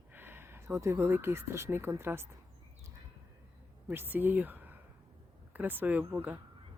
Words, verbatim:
Отой великий страшний контраст між цією красою Бога